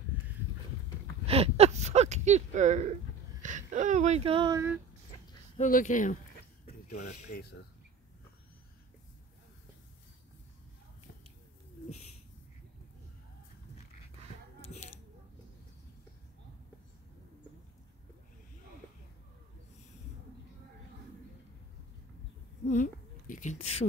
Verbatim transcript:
A fucking bird. Oh my god. Oh, look at him. He's doing his paces. Mm-hmm. You can swim.